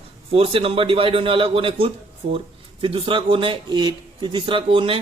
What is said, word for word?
four से number divide होने वाला कौन है खुद फोर, फिर दूसरा कौन है एट, फिर तीसरा कौन है